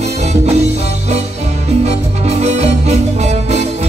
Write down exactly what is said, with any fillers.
(no speech)